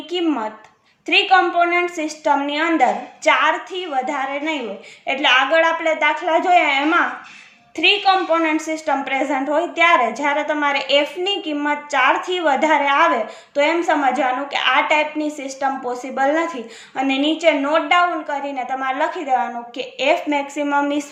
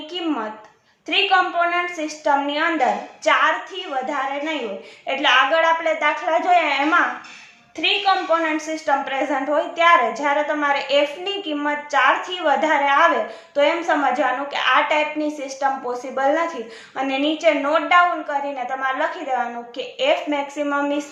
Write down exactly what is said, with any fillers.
કિંમત three component સિસ્ટમની અંદર ચારથી વધારે નહીં હોય. એટલે આગળ આપણે દાખલા જોયા એમાં થ્રી કમ્પોનન્ટ સિસ્ટમ પ્રેઝન્ટ હોય ત્યારે જ્યારે તમારે એફની કિંમત ચારથી વધારે આવે તો એમ સમજવાનું કે આ ટાઈપની સિસ્ટમ પોસિબલ નથી અને નીચે નોટ ડાઉન કરીને તમારે લખી દેવાનું કે એફ મેક્સિમમ ઇઝ